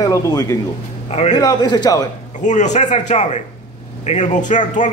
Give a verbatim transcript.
de los vikingo. A ver, mira lo que dice Chávez. Julio César Chávez, en el boxeo actual.